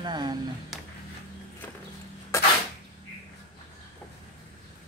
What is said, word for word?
Nan.